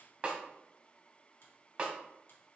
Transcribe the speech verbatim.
(no speech)